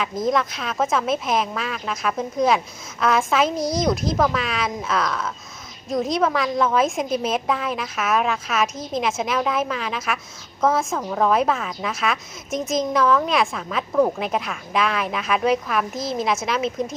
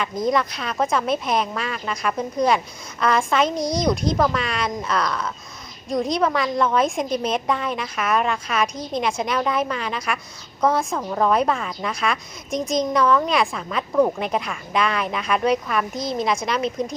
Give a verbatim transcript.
แบบนี้ราคาก็จะไม่แพงมากนะคะเพื่อนๆไซส์นี้อยู่ที่ประมาณอยู่ที่ประมาณหนึ่งร้อยเซนติเมตรได้นะคะราคาที่มีนา Channel ได้มานะคะก็สองร้อยบาทนะคะจริงๆน้องเนี่ยสามารถปลูกในกระถางได้นะคะด้วยความที่มีนา Channel มีพื้นที่